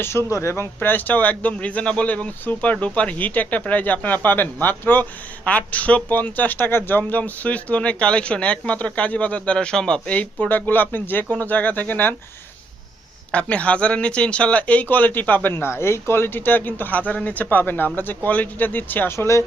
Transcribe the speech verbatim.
সুন্দর এবং প্রাইসটাও একদম রিজনেবল এবং সুপার ডুপার হিট একটা প্রাইজে আপনারা পাবেন মাত্র আটশো পঞ্চাশ টাকা। জমজম সুইস লোনের কালেকশন একমাত্র কাজীবাজার দ্বারা সম্ভব। এই প্রোডাক্টগুলো আপনি যে কোনো জায়গা থেকে নেন, আপনি হাজারের নিচে ইনশাল্লাহ এই কোয়ালিটি পাবেন না। এই কোয়ালিটিটা কিন্তু হাজারের নিচে পাবেন না। আমরা যে কোয়ালিটিটা দিচ্ছি আসলে